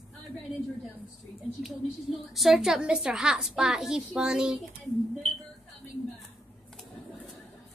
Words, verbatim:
I ran into her down the street and she told me she's not. Search up Mister Hotspot. He's funny.